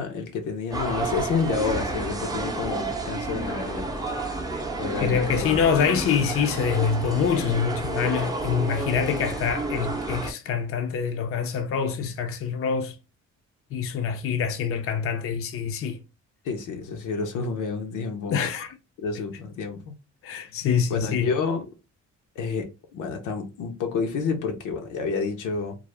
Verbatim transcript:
El que tenía, no, ese es el de ahora, sí, el que tenía como cáncer en la garganta. Creo que sí, no, ahí sí, sí, se desgastó muchos, muchos años. Imagínate que hasta el ex cantante de los Guns N' Roses, Axl Rose, hizo una gira siendo el cantante de A C/D C. Sí, sí, eso sí lo supe un tiempo, lo supe un tiempo. Sí, sí, Bueno, sí. yo, eh, bueno, está un poco difícil porque, bueno, ya había dicho